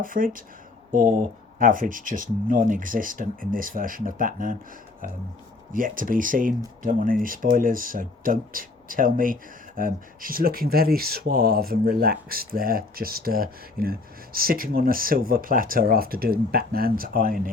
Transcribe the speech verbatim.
Alfred, or Alfred's just non-existent in this version of Batman. Um, yet to be seen. Don't want any spoilers, so don't tell me. Um, she's looking very suave and relaxed there, just uh, you know, sitting on a silver platter after doing Batman's ironing.